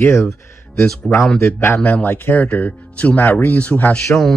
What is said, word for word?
give this grounded Batman-like character to Matt Reeves, who has shown